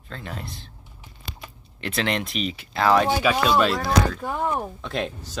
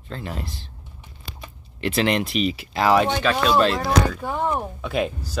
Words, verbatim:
It's very nice. It's an antique. Ow, oh I just got God, killed by a nerd. Where do I go? Okay, so